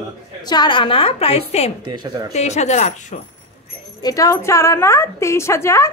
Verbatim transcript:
চার আনা, price same তেইশ হাজার আটশো। এটাও চার আনা তেইশ হাজার